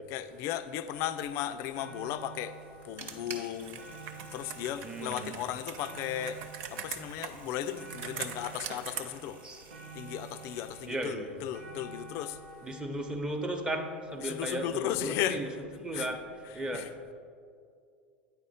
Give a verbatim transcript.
Kayak dia dia pernah terima terima bola pakai punggung, terus dia hmm. lewatin orang itu pakai apa sih namanya, bola itu ditendang ke atas ke atas terus gitu loh, tinggi atas tinggi atas tinggi yeah, del, yeah. del del gitu terus disundul-sundul terus kan sambil sundul-sundul terus ya, disundul kan iya.